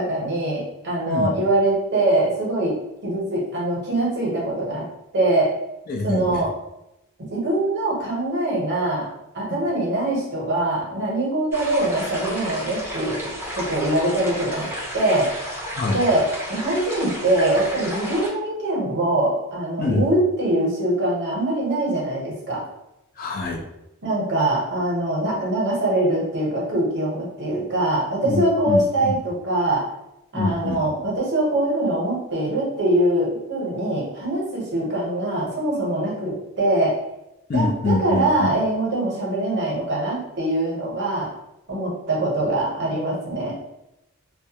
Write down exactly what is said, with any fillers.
方にあのうん。言われて、すごい傷ついあの気が付いたことがあって、ええその、ええええ。自分の考えが頭にない人は何語だろうが喋れないよっていうことを言われたことがあって、はい。で、日本人ってやっぱり自分の意見をあの言うん。うっていう習慣があんまりないじゃないですか。はい。なんか、あの、な流されるっていうか、空気読むっていうか、私はうんうこうしたいんとか、うん。うんうん。あの、私はこういうふうに思っているっていうふうに話す習慣がそもそもなくって、だ、うんうんだかうんうん。ら英語でも喋れないのかなっていうのが思ったことがありますね。